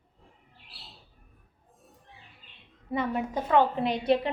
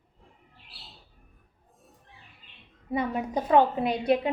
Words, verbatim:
നമ്മുടെ ഫ്രോക്ക് നൈറ്റിയൊക്കെ